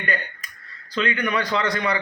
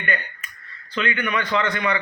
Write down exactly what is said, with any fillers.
சொல்லிட்டு இந்த மாதிரி சுவாரஸ்யமாக இருக்கும்.